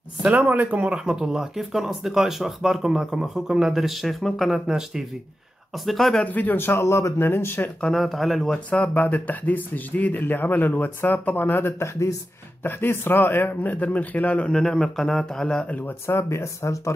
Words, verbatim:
السلام عليكم ورحمة الله. كيفكم أصدقائي؟ شو أخباركم؟ معكم أخوكم نادر الشيخ من قناة ناش تي في. أصدقائي بهذا الفيديو إن شاء الله بدنا ننشئ قناة على الواتساب بعد التحديث الجديد اللي عمله الواتساب. طبعا هذا التحديث تحديث رائع، بنقدر من خلاله إنه نعمل قناة على الواتساب بأسهل طريقة.